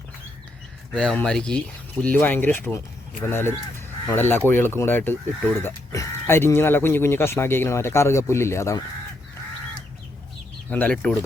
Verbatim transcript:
അവന്മാർക്ക് പുല്ല് ഭയങ്കര ഇഷ്ടമാണ്. അപ്പോൾ എന്നാലും നമ്മുടെ എല്ലാ കോഴികൾക്കും കൂടെ ആയിട്ട് ഇട്ട് കൊടുക്കുക. അരിഞ്ഞ് നല്ല കുഞ്ഞു കുഞ്ഞു കഷ്ണമാക്കി വയ്ക്കണം. മറ്റേ കറുകപ്പുല്ലില്ലേ, അതാണ്. എന്തായാലും ഇട്ട് കൊടുക്കുക.